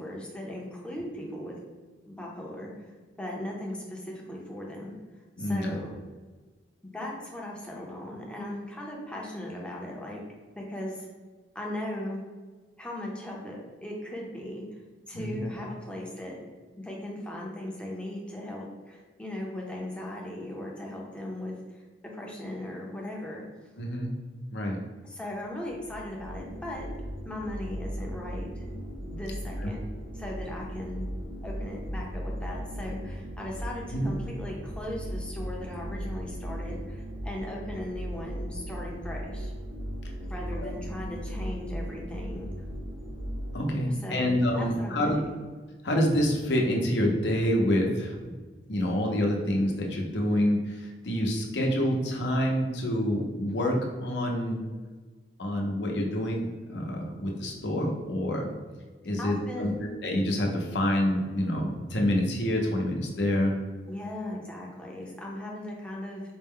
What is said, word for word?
that include people with bipolar, but nothing specifically for them. So M'kay. that's what I've settled on, and I'm kind of passionate about it, like, because I know how much help it it could be to Mhm. have a place that they can find things they need to help, you know, with anxiety or to help them with depression or whatever. So I'm really excited about it, but my money isn't right this Sure. second so that I can open it back up with that. So I decided to Mhm. completely close the store that I originally started and open a new one starting fresh rather than trying to change everything. Okay, So and, that's um, what I'm how gonna do. how does this fit into your day with, you know, all the other things that you're doing? Do you schedule time to work on on what you're doing, uh, with the store, or is it I've something been that you just have to find, you know, ten minutes here, twenty minutes there? Yeah, exactly. S I'm having to kind of